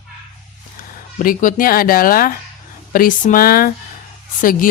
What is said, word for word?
Berikutnya adalah prisma segi